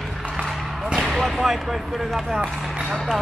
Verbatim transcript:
No nyt tulee paikkoja, yritetään tehdä.